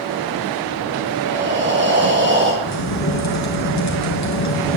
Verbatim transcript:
(no speech)